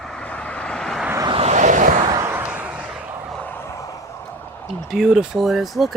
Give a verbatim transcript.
Beautiful it is. Look